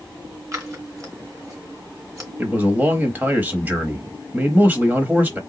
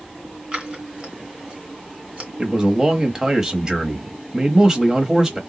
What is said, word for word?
It was a long and tiresome journey, made mostly on horseback.